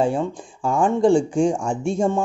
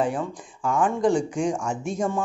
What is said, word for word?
ஆண்களுக்கு அதிகமாக